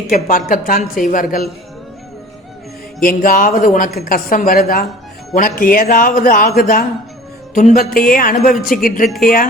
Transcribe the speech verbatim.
பார்க்கத்தான் செய்வார்கள். எங்காவது உனக்கு கஷ்டம் வருதா? உனக்கு ஏதாவது ஆகுதா? துன்பத்தையே அனுபவிச்சுக்கிட்டு இருக்கியா?